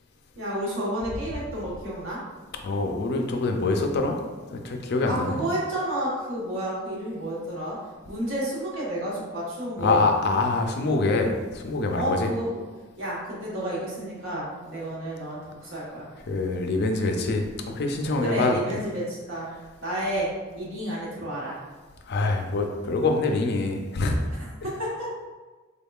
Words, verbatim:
야, 우리 저번에 게임했던 거 기억나? 어, 우리 저번에 뭐 했었더라? 잘 기억이 안 아, 나네. 그거 했잖아. 그 뭐야, 그 이름이 뭐였더라? 문제 스무 개 내가지고 맞추는 거. 아, 아, 스무 개, 스무 개 말한 어, 거지? 그거. 야, 근데 너가 이겼으니까 내가 오늘 너한테 복수할 거야. 그 리벤지 매치. 오케이, 신청을 그래, 해봐. 리벤지 매치다. 나의 이 링 안에 들어와라. 아이, 뭐 별거 없네 링이.